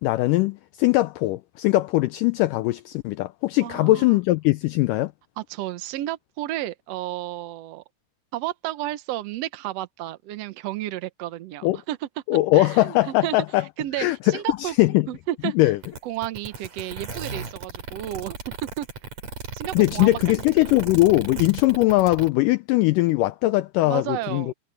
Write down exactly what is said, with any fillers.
나라는 싱가포르. 싱가포르 진짜 가고 싶습니다. 혹시 가보신 아, 적이 있으신가요? 아, 전 싱가포르를, 어, 가봤다고 할 수 없는데 가봤다. 왜냐면 경유를 했거든요. 어? 어? 어? 근데 싱가포르 공- 혹시 네. 공항이 되게 예쁘게 돼 있어가지고, 싱가포르 근데 진짜 공항밖에 그게 안, 세계적으로 뭐 인천공항하고 뭐 일 등, 이 등이 왔다 갔다 하고 들은 거 맞아요.